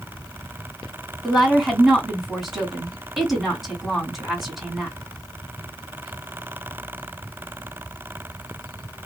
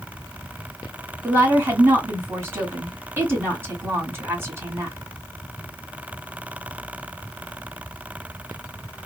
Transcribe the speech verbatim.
The ladder had not been forced open. It did not take long to ascertain that.